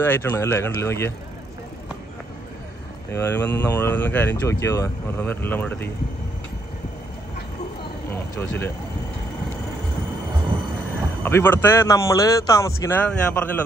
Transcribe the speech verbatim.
ആയിട്ടാണ് അല്ലേ കണ്ടില്ല നോക്കിയാ വന്ന് നമ്മളെല്ലാം കാര്യം ചോദിക്കാവോ വെറുതെ വരില്ല നമ്മുടെ അടുത്തേക്ക് ചോദിച്ചില്ല. അപ്പൊ ഇവിടുത്തെ നമ്മള് താമസിക്കുന്ന ഞാൻ പറഞ്ഞല്ലോ